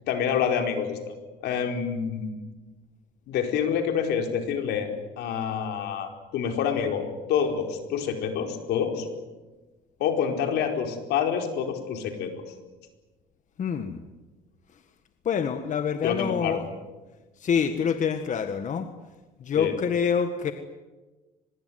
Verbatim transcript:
También habla de amigos esto. Em, decirle, ¿qué prefieres? ¿Decirle a tu mejor amigo todos tus secretos, todos? ¿O contarle a tus padres todos tus secretos? Hmm. Bueno, la Yo verdad lo tengo claro. no... Sí, tú lo tienes claro, ¿no? Yo Sí. creo que